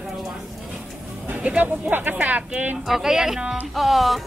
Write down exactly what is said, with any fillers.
Ikaw kukuha ka sa akin. Okay, ano? Oo.